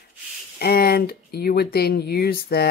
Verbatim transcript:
and you would then use that